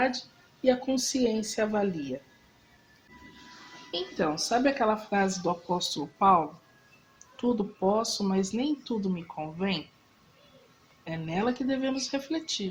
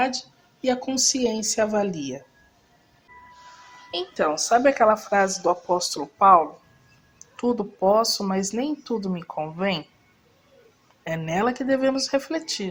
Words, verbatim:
e a consciência avalia. Então, sabe aquela frase do apóstolo Paulo? Tudo posso, mas nem tudo me convém? É nela que devemos refletir.